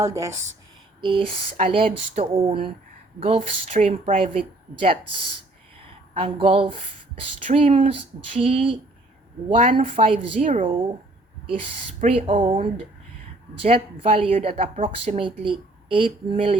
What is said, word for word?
Valdez is alleged to own Gulfstream private jets. Ang Gulfstream G one fifty is pre-owned jet valued at approximately eight million